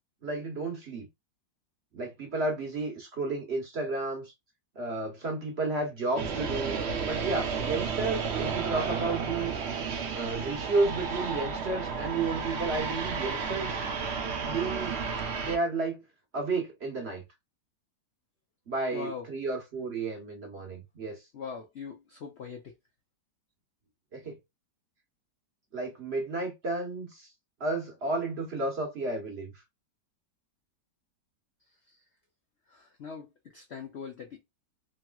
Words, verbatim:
like they don't sleep. Like people are busy scrolling Instagrams. Uh, some people have jobs to do. But yeah, youngsters, if we talk about the uh, ratios between youngsters and the old people, I believe youngsters, they they are like awake in the night by Wow, three or four a m in the morning. Yes. wow, you so poetic. Like midnight turns us all into philosophy, I believe. Now it's time twelve thirty.